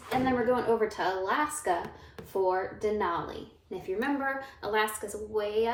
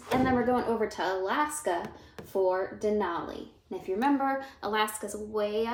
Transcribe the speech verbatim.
And then we're going over to Alaska for Denali. And if you remember, Alaska's way up